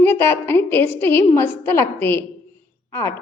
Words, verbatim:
घेतात आणि टेस्टही मस्त लागते. आठ